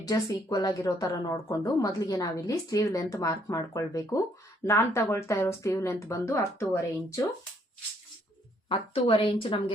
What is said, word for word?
Edges equal ಆಗಿರೋ ತರ ನೋಡ್ಕೊಂಡು ಮೊದಲಿಗೆ ನಾವಿಲ್ಲಿ ಸ್ಲೀವ್ ಲೆಂತ್ ಮಾರ್ಕ್ ಮಾಡ್ಕೊಳ್ಬೇಕು. ನಾನ್ ತಗೊಳ್ತಾ ಇರೋ ಸ್ಲೀವ್ ಲೆಂತ್ ಬಂದು ಹತ್ತೂವರೆ ಇಂಚು ಹತ್ತೂವರೆ ಇಂಚು ನಮ್ಗೆ